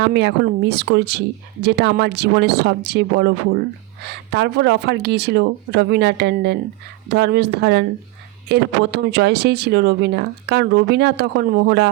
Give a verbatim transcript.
আমি এখন মিস করছি, যেটা আমার জীবনের সবচেয়ে বড় ভুল। তারপর অফার গিয়েছিল রবিনা ট্যান্ডন, ধর্মেশ ধরন। এর প্রথম চয়েসেই ছিল রবিনা, কারণ রবিনা তখন মোহরা